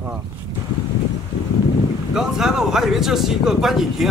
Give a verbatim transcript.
啊。刚才呢，我还以为这是一个观景亭。